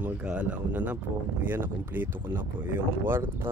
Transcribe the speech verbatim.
Mag-aalaw na na po. Yan, nakumpleto ko na po yung warta.